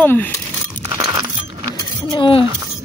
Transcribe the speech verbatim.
Ini oh.